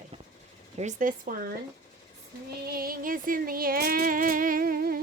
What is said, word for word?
Here's this one. Spring is in the air.